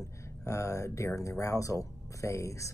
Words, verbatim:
uh, during the arousal phase.